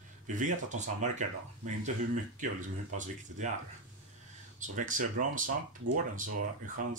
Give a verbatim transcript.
Vi vet att de samverkar idag, men inte hur mycket och liksom hur pass viktigt det är. Så växer det bra med svamp på gården så är chans